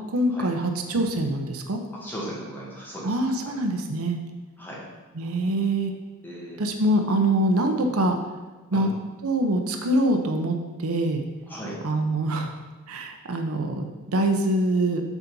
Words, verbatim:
今回初挑戦なんですか？ああ、そうなんですね。ええ。私もあの、何度か納豆を作ろうと思って、あのあの、大豆